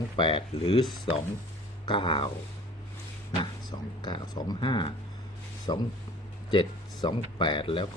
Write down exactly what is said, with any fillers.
แปดหรือสองเก้านะสองเก้าสองห้าสองเจ็ดสองแปดแล้ว